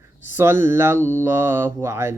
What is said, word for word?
সাল্লাল্লাহু আলাইহি